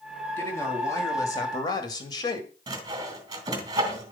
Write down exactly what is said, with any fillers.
getting our wireless apparatus in shape.